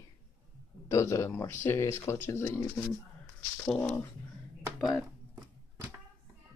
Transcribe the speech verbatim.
Those are the more serious clutches that you can pull off. But